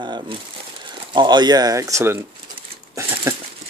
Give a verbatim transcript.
Um, oh, oh yeah, excellent.